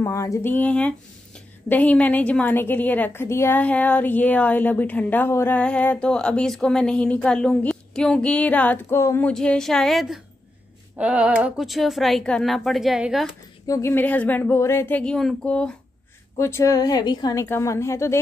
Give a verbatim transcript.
मांज दिए हैं। दही मैंने जमाने के लिए रख दिया है और ये ऑयल अभी ठंडा हो रहा है, तो अभी इसको मैं नहीं निकालूंगी क्योंकि रात को मुझे शायद आ, कुछ फ्राई करना पड़ जाएगा, क्योंकि मेरे हस्बैंड बोल रहे थे कि उनको कुछ हैवी खाने का मन है। तो